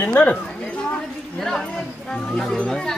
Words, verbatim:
Dinner.